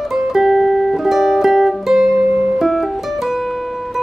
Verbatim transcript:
(no speech)